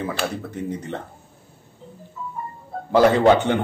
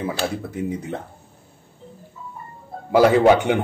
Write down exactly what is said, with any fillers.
मठाधिपतींनी दिला. मला हे वाटलं